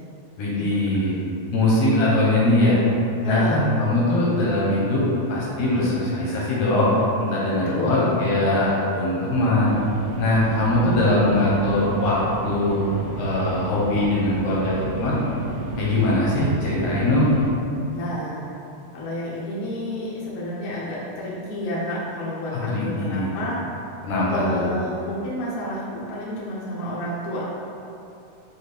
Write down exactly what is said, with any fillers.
Widih, musik atau nyanyi ya? Nah, kamu tuh dalam hidup pasti bersosialisasi dong, entah dengan keluarga ataupun teman. Nah, kamu tuh dalam mengatur waktu, eee, hobi dengan keluarga atau teman, kayak gimana sih? Ceritain dong. Nah, kalau yang ini nih sebenarnya agak tricky ya Kak, kalau buat Oh, aku. tricky. Kenapa? Kenapa tuh? Eee, mungkin masalahku paling cuman sama orang tua.